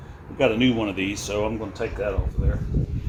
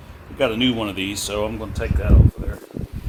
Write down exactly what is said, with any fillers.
We've got a new one of these, so I'm going to take that off of there.